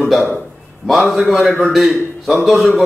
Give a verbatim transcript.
మానసికమైనటువంటి సంతోషం